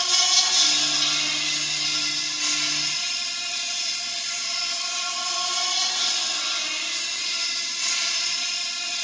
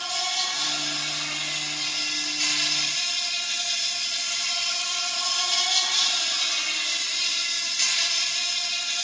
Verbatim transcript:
(no speech)